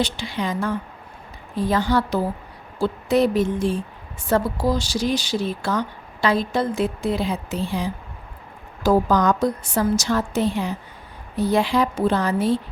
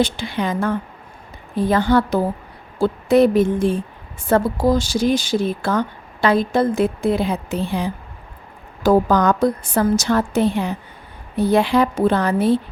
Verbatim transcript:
श्रेष्ठ है ना। यहाँ तो कुत्ते बिल्ली सबको श्री श्री का टाइटल देते रहते हैं। तो बाप समझाते हैं, यह पुरानी